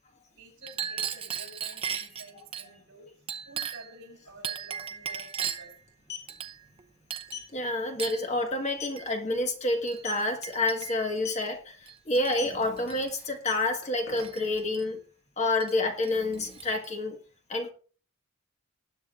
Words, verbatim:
Teachers get the real-time insights into who's struggling or lacking their focus. Yeah, there is automating administrative tasks, as uh, you said. A I automates the tasks like a grading or the attendance tracking and